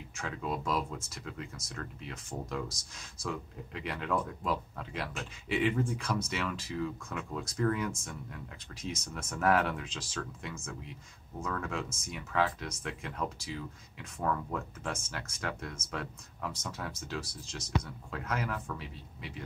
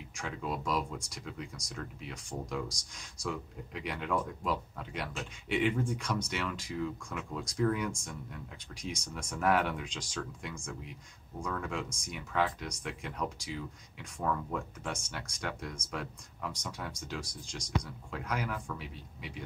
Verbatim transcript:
try to go above what's typically considered to be a full dose. So again, it all, well, not again, but it, it really comes down to clinical experience and, and expertise and this and that, and there's just certain things that we learn about and see in practice that can help to inform what the best next step is, but um, sometimes the dosage just isn't quite high enough, or maybe maybe